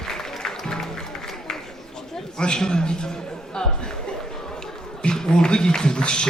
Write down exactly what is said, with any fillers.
Başkanım bir ordu getirdi çiçek.